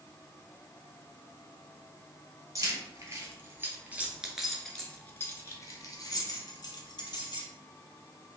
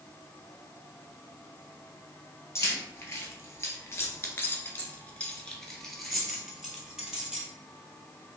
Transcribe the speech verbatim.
(no speech)